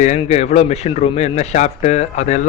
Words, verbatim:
எங்கே எவ்வளோ machine room, என்ன ஷாஃப்ட்டு, அதெல்லாம்